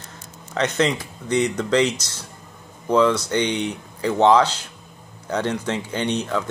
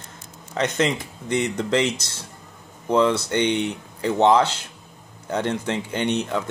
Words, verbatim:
I think the debate was a a wash. I didn't think any of the